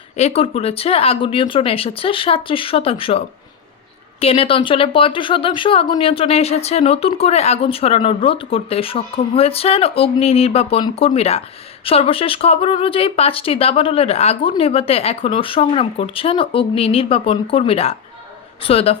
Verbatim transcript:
Acre পুড়েছে, আগুন নিয়ন্ত্রণে এসেছে সাঁত্রিশ শতাংশ। কেনেত অঞ্চলে পঁয়ত্রিশ শতাংশ আগুন নিয়ন্ত্রণে এসেছে। নতুন করে আগুন ছড়ানো রোধ করতে সক্ষম হয়েছেন অগ্নি নির্বাপন কর্মীরা। সর্বশেষ খবর অনুযায়ী পাঁচটি দাবানলের আগুন নেভাতে এখনও সংগ্রাম করছেন অগ্নি নির্বাপন কর্মীরা। সৈয়দা